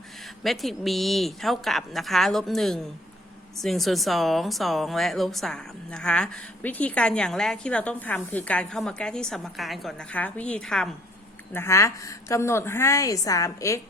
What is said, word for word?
เมทริก B เท่ากับนะคะลบหนึ่ง หนึ่งส่วนสอง สองและลบสามนะคะวิธีการอย่างแรกที่เราต้องทำคือการเข้ามาแก้ที่สมการก่อนนะคะวิธีทำนะคะกำหนดให้ สาม เอ็กซ์